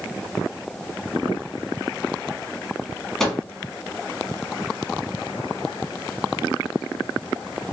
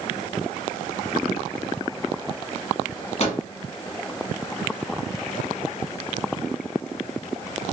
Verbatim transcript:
(no speech)